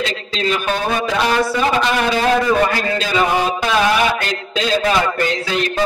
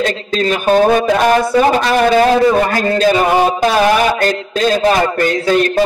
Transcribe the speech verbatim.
एक दिन होता सहारा रूह हंगर होता इत्तेफाक पे